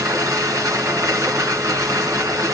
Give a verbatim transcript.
(no speech)